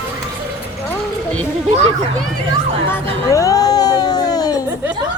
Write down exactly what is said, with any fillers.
Oh!